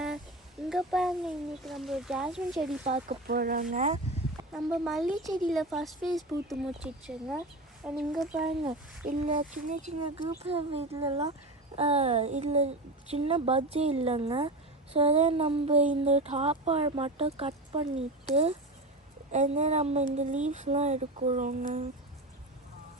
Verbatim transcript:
இங்கே பாருங்க, இன்றைக்கி நம்ம ஜாஸ்மின் செடி பார்க்க போகிறோங்க. நம்ம மல்லி செடியில் ஃபஸ்ட் ஃபேஸ் பூத்து முடிச்சிடுச்சுங்க. அண்ட் இங்கே பாருங்கள், இதில் சின்ன சின்ன குரூப்பில் இதுலலாம் இதில் சின்ன பட்ஜே இல்லைங்க. ஸோ அதை நம்ம இந்த டாப்பை மட்டும் கட் பண்ணிவிட்டு and then நம்ம இந்த லீவ்ஸ்லாம் எடுக்கிறோங்க.